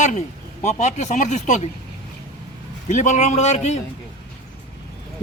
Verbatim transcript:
గారిని మా పార్టీ సమర్థిస్తోంది. పిల్లి బలరాముడు గారికి